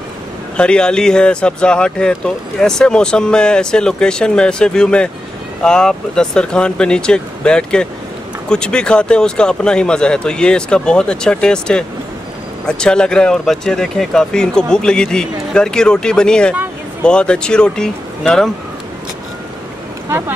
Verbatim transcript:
हरियाली है, सब्जाहट है। तो ऐसे मौसम में, ऐसे लोकेशन में, ऐसे व्यू में आप दस्तरखान पे नीचे बैठ के कुछ भी खाते हो, उसका अपना ही मज़ा है। तो ये इसका बहुत अच्छा टेस्ट है, अच्छा लग रहा है। और बच्चे देखें, काफ़ी इनको भूख लगी थी। घर की रोटी बनी है, बहुत अच्छी रोटी, नरम।